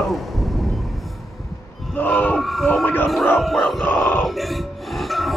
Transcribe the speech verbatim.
No! No! Oh my god, we're out! We're out! No!